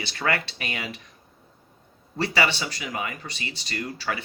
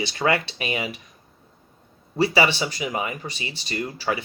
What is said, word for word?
is correct, and with that assumption in mind, proceeds to try to